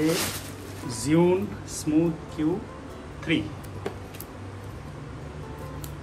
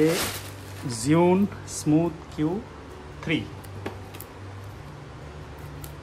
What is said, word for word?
Zune Smooth Q three.